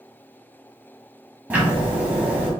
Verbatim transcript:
(no speech)